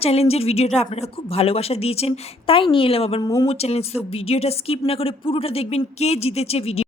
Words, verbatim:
চ্যালেঞ্জের ভিডিওটা আপনারা খুব ভালোবাসা দিয়েছেন, তাই নিয়ে এলাম আবার মোমো চ্যালেঞ্জ। তো ভিডিওটা স্কিপ না করে পুরোটা দেখবেন, কে জিতেছে ভিডিও